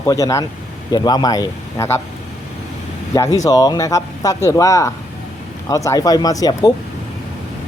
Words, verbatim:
เพราะฉะนั้นเปลี่ยนวาล์วใหม่นะครับอย่างที่สองนะครับถ้าเกิดว่าเอาสายไฟมาเสียบปุ๊บ